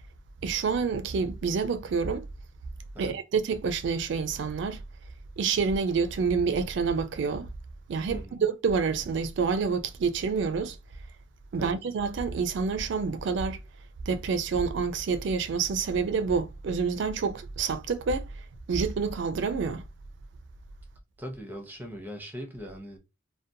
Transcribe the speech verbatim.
E, şu anki bize bakıyorum. E, Evet. evde tek başına yaşıyor insanlar. İş yerine gidiyor, tüm gün bir ekrana bakıyor. Ya Hı hep hı. dört duvar arasındayız. Doğayla vakit geçirmiyoruz. Bence Evet. zaten insanların şu an bu kadar depresyon, anksiyete yaşamasının sebebi de bu. Özümüzden çok saptık ve vücut bunu kaldıramıyor. Tabii alışamıyor. Yani şey bile hani